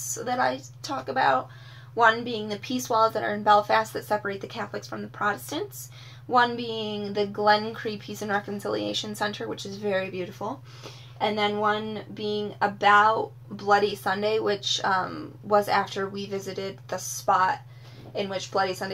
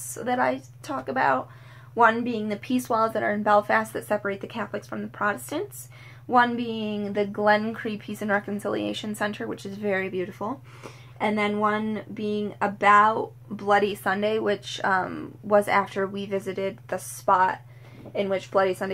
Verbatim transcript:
that I talk about. One being the peace walls that are in Belfast that separate the Catholics from the Protestants. One being the Glencree Peace and Reconciliation Center, which is very beautiful. And then one being about Bloody Sunday, which um, was after we visited the spot in which Bloody Sunday